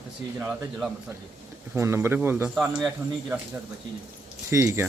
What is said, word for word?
ਤਹਿਸੀਲ ਜਨਾਲਾ ਤੇ ਜ਼ਿਲ੍ਹਾ ਅੰਮ੍ਰਿਤਸਰ ਜੀ। ਫੋਨ ਨੰਬਰ ਹੀ ਬੋਲ ਦੋ। ਸਤਾਨਵੇਂ ਅੱਠ ਉੱਨੀ ਚੁਰਾਸੀ ਸੱਤ ਪੱਚੀ ਜੀ। ਠੀਕ ਹੈ।